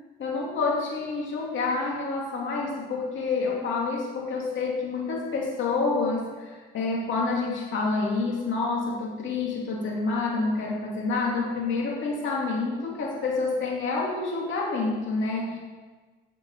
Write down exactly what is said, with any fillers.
Eu não vou te julgar em relação a isso, porque eu falo isso porque eu sei que muitas pessoas, eh, quando a gente fala isso: "Nossa, eu tô triste, eu tô desanimada, não quero fazer nada", o primeiro pensamento que as pessoas têm é o do julgamento, né.